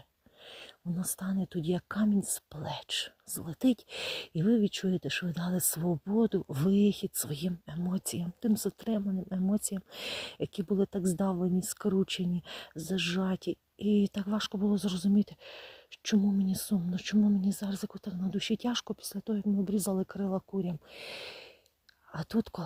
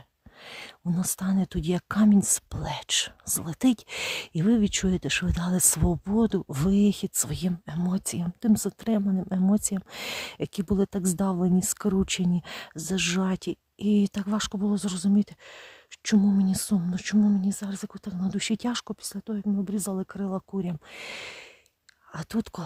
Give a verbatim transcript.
Воно стане тоді, як камінь з плеч, злетить, і ви відчуєте, що ви дали свободу, вихід своїм емоціям, тим затриманим емоціям, які були так здавлені, скручені, зажаті. І так важко було зрозуміти, чому мені сумно, чому мені зараз так на душі тяжко після того, як ми обрізали крила курям. А тут, коли